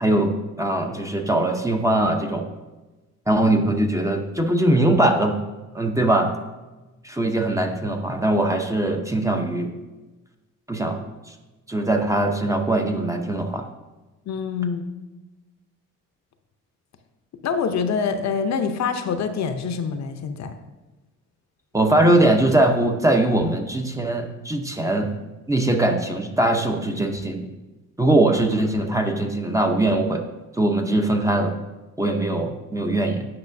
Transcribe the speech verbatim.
还有啊，就是找了新欢啊这种，然后我女朋友就觉得这不就明摆了，嗯，对吧？说一些很难听的话，但我还是倾向于不想，就是在她身上冠以那种难听的话。嗯，那我觉得，呃，那你发愁的点是什么嘞？现在？我发愁点就在乎在于我们之前之前那些感情，大家是不是真心？如果我是真心的，他是真心的，那无怨无悔，就我们只是分开了，我也没有没有怨言。